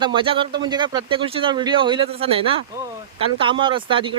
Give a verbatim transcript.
आता मजा करतो म्हणजे काय प्रत्येक गोष्टीचा व्हिडिओ होईलच असं नाही ना, कारण कामावर असतात.